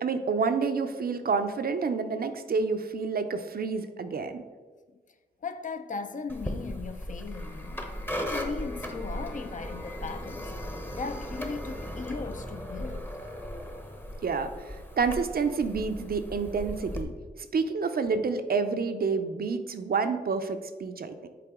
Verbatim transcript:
I mean, one day you feel confident and then the next day you feel like a freeze again. But that doesn't mean you're failing, you know. It means you are rewriting the patterns that really took years to build. Yeah, consistency beats the intensity. Speaking of a little every day beats one perfect speech, I think.